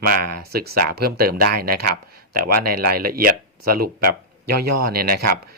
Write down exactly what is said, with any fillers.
มาศึกษาเพิ่มเติมได้นะครับแต่ว่าในรายละเอียดสรุปแบบย่อๆเนี่ยนะครับ